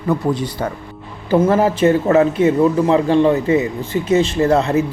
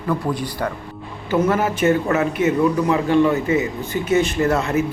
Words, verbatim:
ను పూజిస్తారు. తుంగనాథ్ చేరుకోవడానికి రోడ్డు మార్గంలో అయితే ఋషికేశ్ లేదా హరిద్వార్